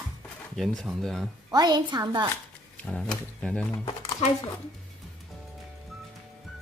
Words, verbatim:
延长的啊！我要延长的。好了，那等下再弄。开始。